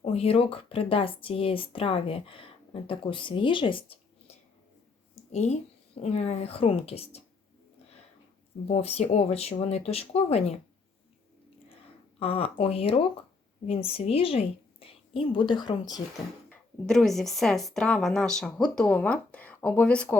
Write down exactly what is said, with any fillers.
Огірок придасть цієї страві таку свіжість і хрумкість. Бо всі овочі, вони тушковані, а огірок, він свіжий і буде хрумтіти. Друзі, все, страва наша готова. Обов'язково